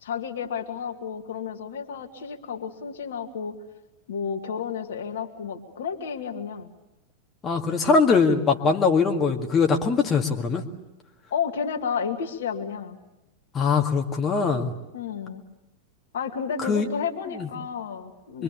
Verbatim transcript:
자기 계발도 하고 그러면서 회사 취직하고 승진하고 뭐 결혼해서 애 낳고 막 그런 게임이야 그냥. 아, 그래? 사람들 막 만나고 이런 거였는데 그거 다 컴퓨터였어, 그러면? 어, 걔네 다 엔피씨야 그냥. 아, 그렇구나. 음. 아 근데 내가 그, 또 음, 해보니까 음,